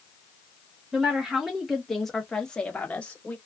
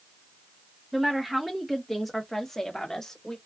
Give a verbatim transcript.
No matter how many good things our friends say about us, we